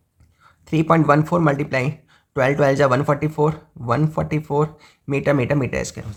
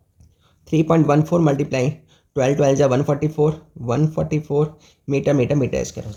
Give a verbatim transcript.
three point one four multiply twelve twelve जा one forty-four one forty-four metre metre metre square